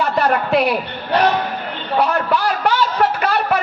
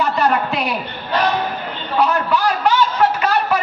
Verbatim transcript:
रखते हैं और बार बार फटकार पर